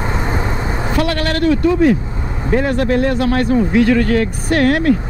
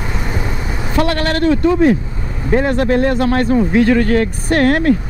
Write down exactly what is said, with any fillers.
Fala galera do YouTube, beleza, beleza, mais um vídeo do Diego C M.